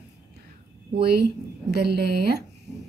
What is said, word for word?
ودلاية